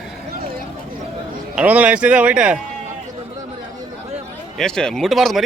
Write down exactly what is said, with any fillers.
ಹನ್ನೊಂದು ಎಷ್ಟು ಇದೆ ವೈಟ್ ಎಷ್ಟು ಮುಟ್ಟಬಾರ್ದು ಮರಿ